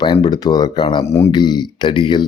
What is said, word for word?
பயன்படுத்துவதற்கான மூங்கில் தடிகள்